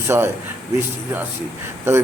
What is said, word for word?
বিষয় বৃষ্টি রাশি। তবে